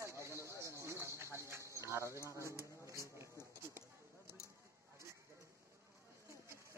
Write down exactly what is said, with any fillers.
Harus